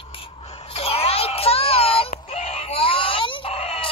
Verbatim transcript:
There I come! One,